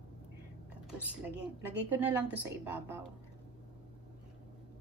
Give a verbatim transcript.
Tapos, lagay, lagay ko na lang to sa ibabaw.